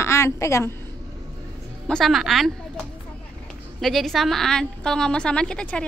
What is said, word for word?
Samaan, pegang. Mau samaan? Nggak jadi samaan. Kalau nggak mau samaan kita cari